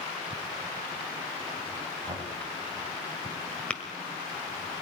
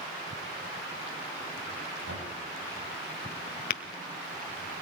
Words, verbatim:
(no speech)